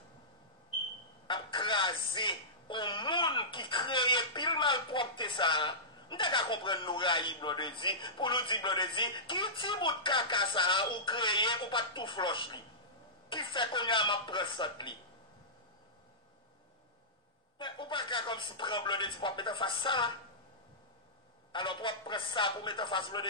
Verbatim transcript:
a crasé un monde qui crée pile malpropre ça. Nous devons comprendre nous raïs blodezi pour nous dire blodezi qui ti bout de caca ça ou créer ou pas tout floche li. Qui fait qu'on a ma pressante li. Ou pas comme si prend blodezi pour mettre en face ça. Alors pour prendre ça pour mettre en face blodezi